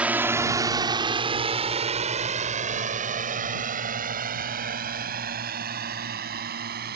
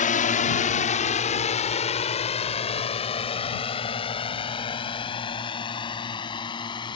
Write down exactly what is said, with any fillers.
(no speech)